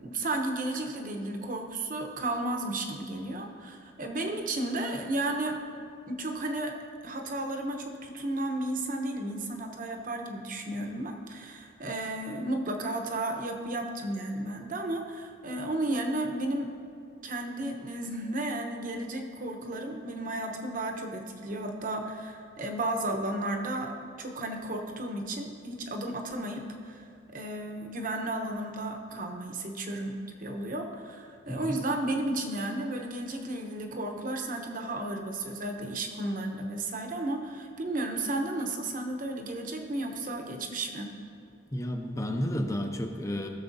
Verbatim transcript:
sanki gelecekle de ilgili korkusu kalmazmış gibi geliyor. E, benim için de yani çok hani hatalarıma çok tutunan bir insan değilim. İnsan hata yapar gibi düşünüyorum ben. E, mutlaka hata yap, yaptım yani ben de ama e, onun yerine benim kendi nezdimde yani gelecek korkularım benim hayatımı daha çok etkiliyor. Hatta e, bazı alanlarda çok hani korktuğum için hiç adım atamayıp e, güvenli alanımda kalmayı seçiyorum gibi oluyor. E, o yüzden benim için yani böyle gelecekle ilgili korkular sanki daha ağır basıyor. Özellikle iş konularında vesaire ama bilmiyorum sende nasıl? Sende de öyle gelecek mi yoksa geçmiş mi? Ya bende de daha çok e,